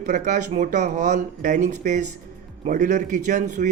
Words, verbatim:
प्रकाश मोठा hall, dining space, modular kitchen, सुविधा